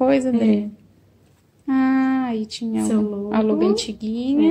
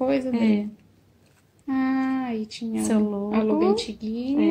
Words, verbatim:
coisa, André. É. Ah, aí tinha o aluga antiguinha.